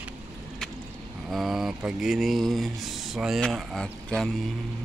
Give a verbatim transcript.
uh, pagi ini saya akan